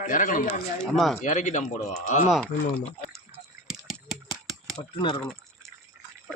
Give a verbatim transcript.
இறக்கணும். ஆமா, இறக்கி தம் போடுவா. ஆமா ஆமா, பட்டுன்னு இறக்கணும்.